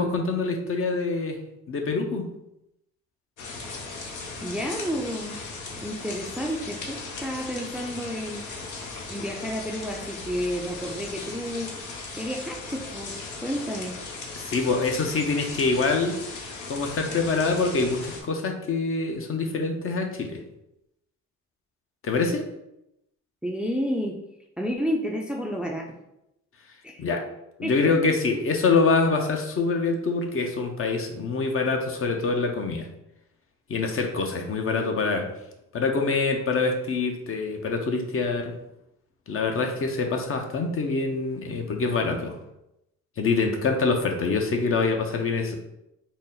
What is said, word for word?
Contando la historia de, de Perú. Ya, interesante. Yo estaba pensando en viajar a Perú, así que me acordé que tú que viajaste, pues, cuéntame. Sí, pues eso sí tienes que igual como estar preparada porque hay muchas cosas que son diferentes a Chile. ¿Te parece? Sí, a mí me interesa por lo barato. Ya, yo creo que sí, eso lo vas a pasar súper bien tú porque es un país muy barato, sobre todo en la comida y en hacer cosas. Es muy barato para, para comer, para vestirte, para turistear. La verdad es que se pasa bastante bien eh, porque es barato. A ti te encanta la oferta, yo sé que la voy a pasar bien eso.